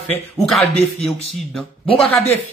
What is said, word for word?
fait ou qu'à défier Occident. Bon, pas qu'à défier.